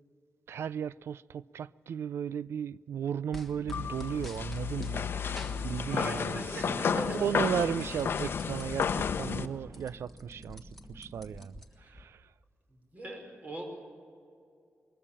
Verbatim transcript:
her yer toz toprak gibi, böyle bir burnum böyle bir doluyor, anladın mı? Onu vermiş yapacak sana, gerçekten bunu yaşatmış, yansıtmışlar yani. O